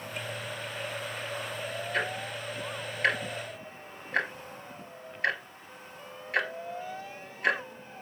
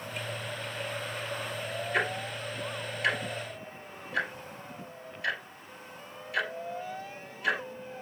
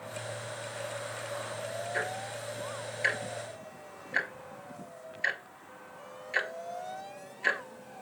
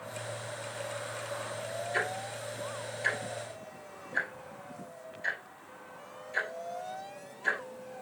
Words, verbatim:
(no speech)